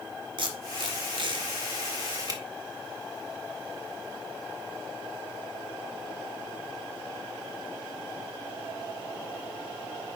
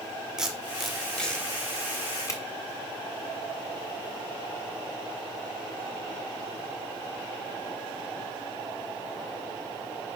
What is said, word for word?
(no speech)